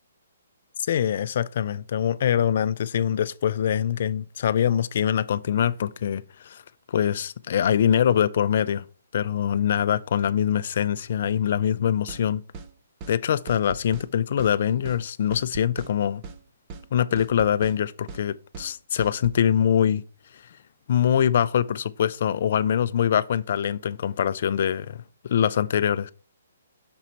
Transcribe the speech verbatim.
Sí, exactamente. Un- era un antes y un después de Endgame. Sabíamos que iban a continuar porque pues eh, hay dinero de por medio, pero nada con la misma esencia y la misma emoción. De hecho, hasta la siguiente película de Avengers no se siente como una película de Avengers porque s- se va a sentir muy, muy bajo el presupuesto o al menos muy bajo en talento en comparación de las anteriores.